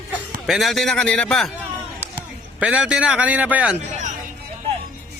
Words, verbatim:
Penalty na kanina pa. Penalty na kanina pa yan.